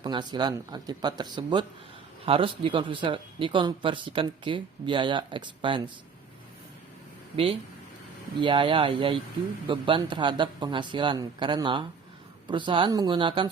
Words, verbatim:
penghasilan. Akibat tersebut harus dikonversikan ke biaya expense. B. Biaya, yaitu beban terhadap penghasilan, karena perusahaan menggunakan